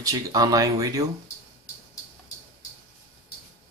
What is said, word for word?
Check online video.